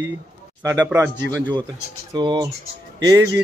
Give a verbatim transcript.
ਸਾਡਾ ਭਰਾ ਜੀਵਨ ਜੋਤ। ਸੋ ਇਹ ਵੀ